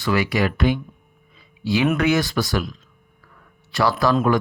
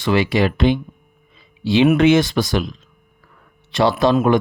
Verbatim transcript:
சுவை கேட்ரிங் இன்றைய ஸ்பெஷல் சாத்தான்குளத்தில்